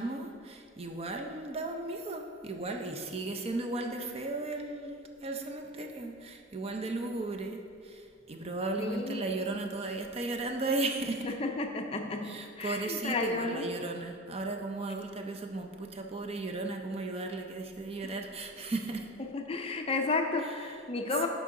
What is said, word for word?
igual daba miedo, igual, y sigue siendo igual de feo el, el cementerio, igual de lúgubre, y probablemente la Llorona todavía está llorando ahí. Pobrecita, igual la Llorona. Ahora como adulta pienso como, pucha, pobre Llorona, cómo ayudarla a que deje de llorar. Exacto, ni cómo